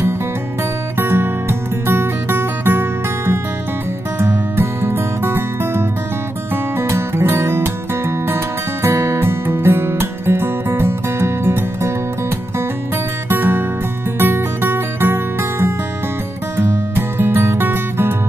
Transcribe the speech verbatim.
(no speech)